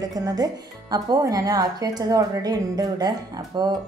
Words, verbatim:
എടുക്കുന്നത്. അപ്പോൾ ഞാൻ ആക്കി വെച്ചത് ഓൾറെഡി ഉണ്ട് ഇവിടെ. അപ്പോൾ